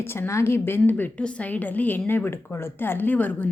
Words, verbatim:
ಚೆನ್ನಾಗಿ ಬೆಂದುಬಿಟ್ಟು ಸೈಡಲ್ಲಿ ಎಣ್ಣೆ ಬಿಟ್ಕೊಳ್ಳುತ್ತೆ. ಅಲ್ಲಿವರೆಗೂ